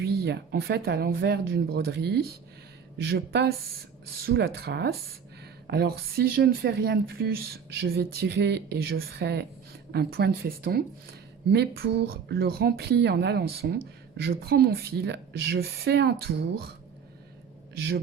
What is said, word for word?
Puis, en fait, à l'envers d'une broderie, je passe sous la trace. Alors, si je ne fais rien de plus, je vais tirer et je ferai un point de feston. Mais pour le rempli en alençon, je prends mon fil, je fais un tour, je